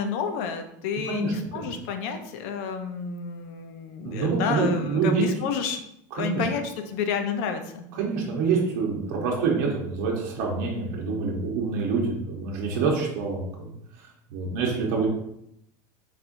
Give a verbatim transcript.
новое, ты не Конечно. сможешь понять, эм, э, Ну да, ну э, ну как бы не есть сможешь пон конечно. понять, что тебе реально нравится. Конечно, ну есть, э, про простой метод, называется сравнение, придумали у умные люди, как бы. Он же не всегда существовал, как бы. Вот. Но если того